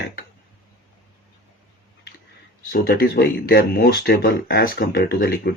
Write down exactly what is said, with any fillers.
So that is why they are more stable as compared to the liquid